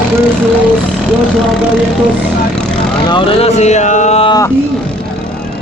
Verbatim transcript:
versus Joshua Galletos. Nauna na si uh,